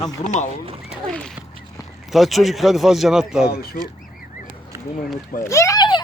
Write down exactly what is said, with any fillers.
Lan vurma oğlum. Taç çocuk hadi fazla can atla hadi. Abi şu bunu unutmayalım.